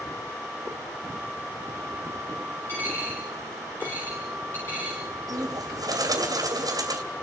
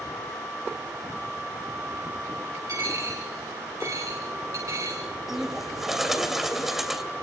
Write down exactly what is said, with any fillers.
(no speech)